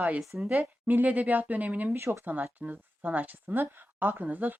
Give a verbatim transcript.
sayesinde Milli Edebiyat döneminin birçok sanatçını, sanatçısını aklınızda